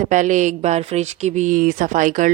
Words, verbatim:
से पहले एक बार फ्रिज की भी सफाई कर